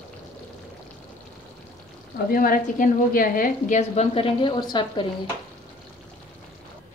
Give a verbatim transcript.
अभी हमारा चिकन हो गया है, गैस बंद करेंगे और सर्व करेंगे।